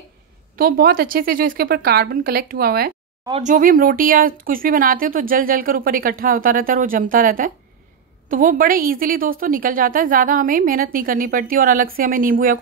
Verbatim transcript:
तो बहुत अच्छे से जो इसके ऊपर कार्बन कलेक्ट हुआ हुआ है, और जो भी हम रोटी या कुछ भी बनाते हो तो जल जल कर ऊपर इकट्ठा होता रहता है और वो जमता रहता है, तो वो बड़े इजीली दोस्तों निकल जाता है। ज़्यादा हमें मेहनत नहीं करनी पड़ती और अलग से हमें नींबू या